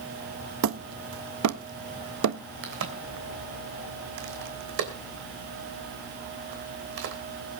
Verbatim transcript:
(no speech)